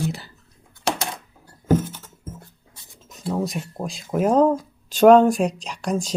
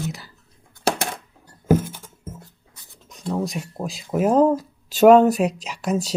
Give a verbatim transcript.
분홍색 꽃이고요. 주황색 약간 진한